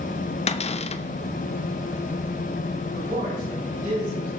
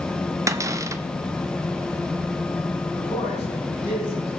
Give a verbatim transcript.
Of course, it is.